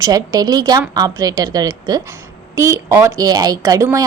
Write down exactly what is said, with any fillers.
telecom ஆபரேட்டர்களுக்கு D R A ஐ கடுமையான